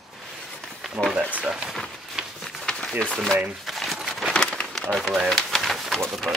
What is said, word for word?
and all of that stuff. Here's the main overlay of what the boat